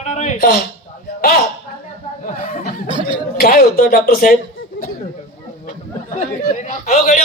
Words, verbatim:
काय होतं डॉक्टर साहेब?